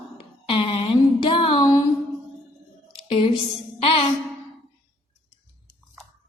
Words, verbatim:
and down. It's A.